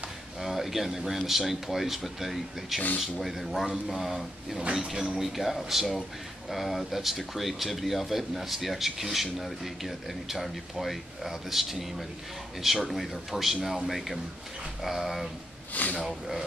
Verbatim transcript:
Uh, again, they ran the same plays, but they, they changed the way they run them, uh, you know, week in and week out. So uh, that's the creativity of it, and that's the execution that you get anytime you play uh, this team. And, and certainly their personnel make them, uh, you know,